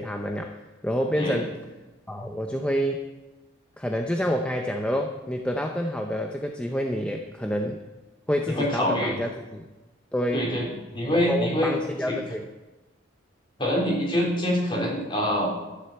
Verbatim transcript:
他们了，然后变成啊、呃，我就会可能就像我刚才讲的咯，你得到更好的这个机会，你也可能会自己道德绑架自己，对对对，你会你会放弃掉这些，可能你就就可能呃。